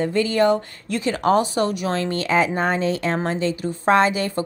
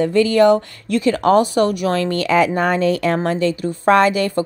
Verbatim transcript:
the video. You can also join me at nine A M Monday through Friday for